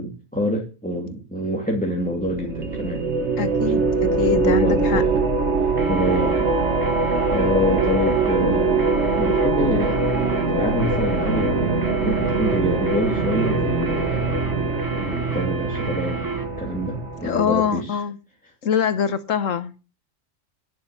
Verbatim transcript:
قارئ ومحب للموضوع جدًا كمان. أكيد، أكيد عندك آه. حق. آآ طيب بتحبي تلعبي مثلًا ألعاب ممكن تكون رياضية شوية زي الطاولة، الشطرنج، الكلام ده والّا ما آه، جربتيش؟ آه. لا، لأ جرّبتها.